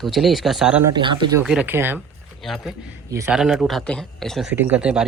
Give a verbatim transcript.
तो चलिए इसका सारा नट यहाँ पे जो कि रखे हैं हम यहाँ पे, ये सारा नट उठाते हैं, इसमें फिटिंग करते हैं।